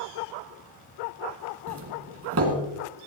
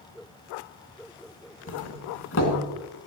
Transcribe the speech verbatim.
(no speech)